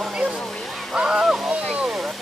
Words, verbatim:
Oh.